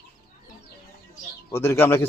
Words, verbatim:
ওদেরকে আমরা